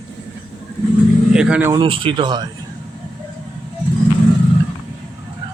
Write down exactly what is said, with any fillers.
এখানে অনুষ্ঠিত হয়।